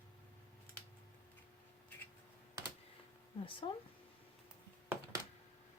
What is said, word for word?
This one.